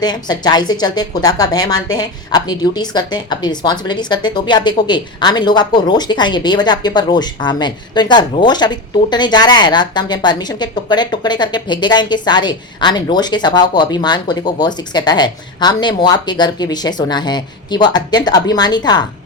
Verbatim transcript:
हैं, सच्चाई से चलते हैं, खुदा का भय मानते हैं, अपनी ड्यूटीज़ करते हैं, अपनी रिस्पॉन्सिबिलिटीज़ करते हैं, तो भी आप देखोगे आमीन लोग आपको रोष दिखाएंगे, बेवजह आपके ऊपर रोष। आमीन। तो इनका रोष अभी टूटने जा रहा है, रातम जब परमिशन के टुकड़े टुकड़े करके फेंक देगा इनके सारे आमीन रोष के स्वभाव को, अभिमान को। देखो वर्स सिक्स कहता है, हमने मोआब के गर्व के विषय सुना है कि वह अत्यंत अभिमानी था।